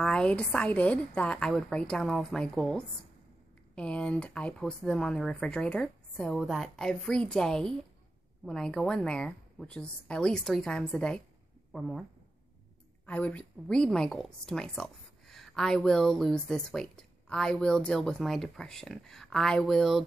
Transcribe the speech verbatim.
I decided that I would write down all of my goals, and I posted them on the refrigerator so that every day when I go in there, which is at least three times a day or more, I would read my goals to myself. I will lose this weight. I will deal with my depression. I will